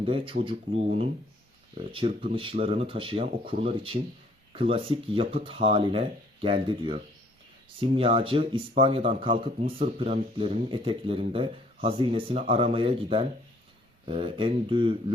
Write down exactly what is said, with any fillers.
de çocukluğunun çırpınışlarını taşıyan okurlar için klasik yapıt haline geldi diyor. Simyacı İspanya'dan kalkıp Mısır piramitlerinin eteklerinde hazinesini aramaya giden Endülüs